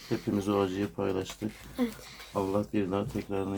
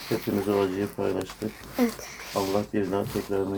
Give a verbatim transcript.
Hepimiz o acıyı paylaştık. Evet. Allah bir daha tekrarını